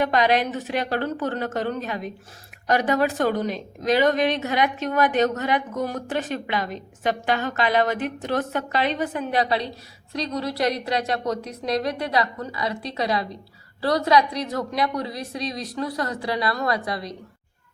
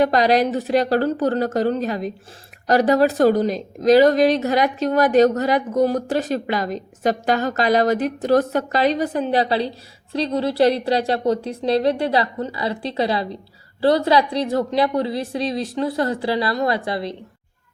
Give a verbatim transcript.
पारायण दुसऱ्याकडून पूर्ण करून घ्यावे. अर्धवट सोडू नये. वेळोवेळी घरात किंवा देवघरात गोमूत्र शिंपडावे. सप्ताह कालावधीत रोज सकाळी व संध्याकाळी श्री गुरुचरित्राच्या पोथीस नैवेद्य दाखवून आरती करावी. रोज रात्री झोपण्यापूर्वी श्री विष्णू सहस्त्रनाम वाचावे.